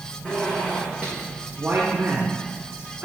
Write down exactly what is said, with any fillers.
White man.